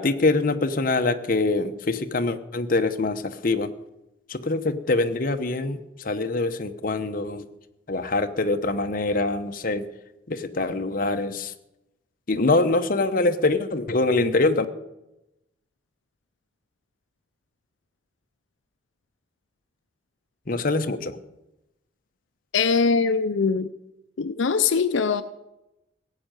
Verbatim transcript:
ti que eres una persona a la que físicamente eres más activa, yo creo que te vendría bien salir de vez en cuando, relajarte de otra manera, no sé, visitar lugares. Y no, no solo en el exterior, digo en el interior también. No sales mucho. Em, no, sí, yo